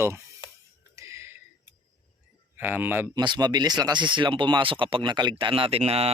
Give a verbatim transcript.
Uh, mas mabilis lang kasi silang pumasok kapag nakaligtaan natin na